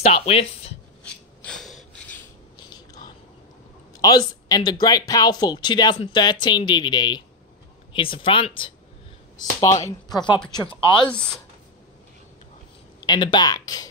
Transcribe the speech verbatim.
Start with Oz and the Great Powerful two thousand thirteen D V D. Here's the front. Spine profile picture of Oz. And the back.